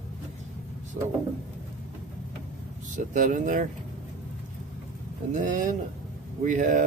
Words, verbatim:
So set that in there. And then we have